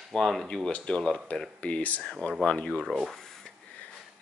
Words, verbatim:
one U S dollar per piece or one euro.